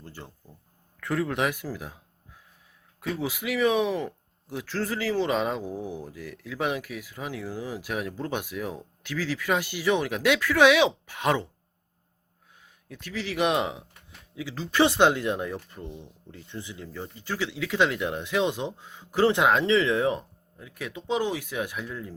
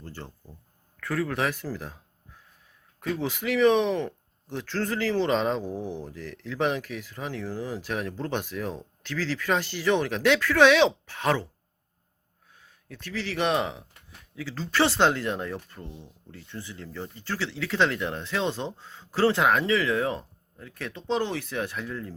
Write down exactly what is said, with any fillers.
문제 없고 조립을 다 했습니다. 그리고 슬림형 그 준슬림으로 안 하고 이제 일반형 케이스로 한 이유는 제가 이제 물어봤어요. 디비디 필요하시죠? 그러니까 네, 필요해요. 바로 이 디비디가 이렇게 눕혀서 달리잖아. 옆으로 우리 준슬림 이렇게 이렇게 달리잖아요. 세워서. 그럼 잘 안 열려요. 이렇게 똑바로 있어야 잘 열립니다.